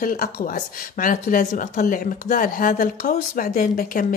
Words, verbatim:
الأقواس، معناته لازم أطلع مقدار هذا القوس بعدين بكمل